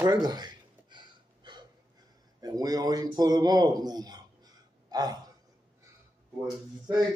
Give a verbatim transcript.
red light. And we don't even pull them off no more. Ah, what did you think?